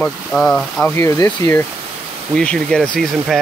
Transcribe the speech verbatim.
Uh, out here this year, we usually get a season pass.